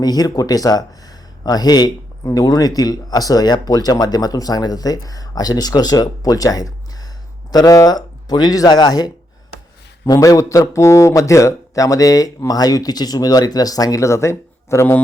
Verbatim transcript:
मिहीर कोटेचा हे निवडून येतील असं या पोलच्या माध्यमातून सांगण्यात येते. असे निष्कर्ष पोलचे आहेत. तर पुढील जी जागा आहे मुंबई उत्तर पूर्व मध्य, त्यामध्ये महायुतीचेच उमेदवार येतील असं सांगितलं जाते. तर मुंबई